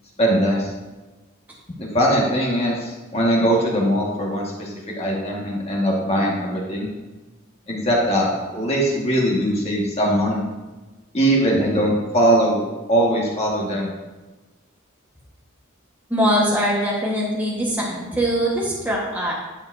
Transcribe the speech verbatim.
spend less. The funny thing is, when I go to the mall for one specific item and end up buying everything, except that lists really do save some money. Even I don't follow, always follow them. Malls are definitely designed to distract us